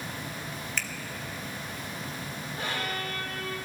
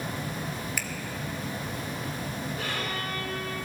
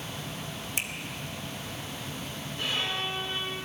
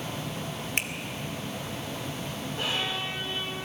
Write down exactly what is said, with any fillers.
(no speech)